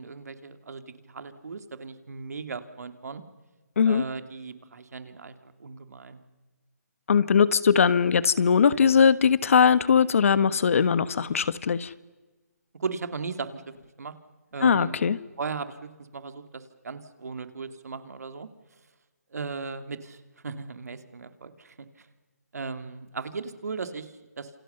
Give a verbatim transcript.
irgendwelche also digitale Tools, da bin ich 'n Mega-Freund von. Mhm. Äh, die bereichern den Alltag ungemein. Und benutzt du dann jetzt nur noch diese digitalen Tools oder machst du immer noch Sachen schriftlich? Gut, ich habe noch nie Sachen schriftlich gemacht. Ah, Ähm, okay. vorher habe ich höchstens mal versucht, das ganz ohne Tools zu machen oder so, äh, mit mäßigem Erfolg. Ähm, aber jedes Tool, das ich das